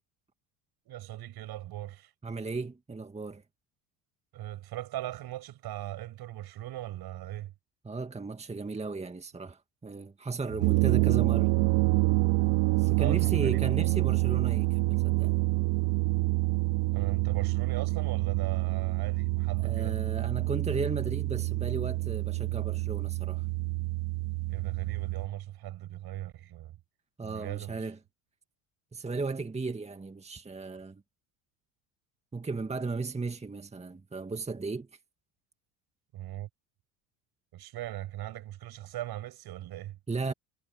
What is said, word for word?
يا صديقي، ايه الاخبار؟ عامل ايه؟ ايه الاخبار؟ اه، اتفرجت على اخر ماتش بتاع انتر برشلونة ولا ايه؟ اه، كان ماتش جميل اوي يعني الصراحه. آه، حصل ريمونتادا كذا مره. بس كان اه كان نفسي غريب. كان نفسي برشلونه يكمل صدقني. اه، انت برشلوني اصلا ولا ده عادي محبة كده؟ آه، انا كنت ريال مدريد بس بقالي وقت بشجع برشلونه صراحه. ايه ده، غريبة دي، اول ما اشوف حد بيغير اه، من اه، ريال مش عارف. لبرشلونة. بس بقالي وقت كبير يعني مش آه ممكن من بعد ما ميسي مشي مثلا، فبص قد ايه. اه، اشمعنى كان عندك مشكلة شخصية مع ميسي ولا ايه؟ لا،